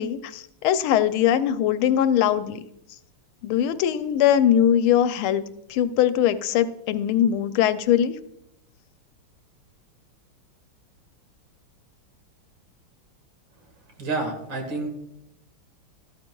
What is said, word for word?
is healthier and holding on loudly. Do you think the new year helped people to accept ending more gradually? Yeah, I think